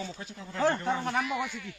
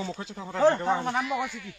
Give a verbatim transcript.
먹고 싶다. 어, 나 먹고 싶지.